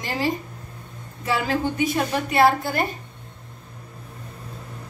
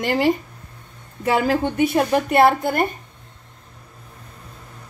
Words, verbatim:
में घर में खुद ही शरबत तैयार करें।